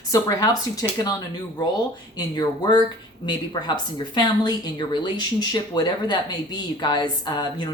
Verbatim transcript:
So perhaps you've taken on a new role in your work, maybe perhaps in your family, in your relationship, whatever that may be, you guys, uh, you know,